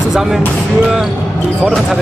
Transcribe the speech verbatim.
zusammen für die vorderen Tarife.